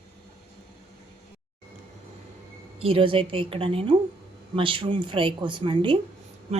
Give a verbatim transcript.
ఈరోజైతే ఇక్కడ నేను మష్రూమ్ ఫ్రై కోసం అండి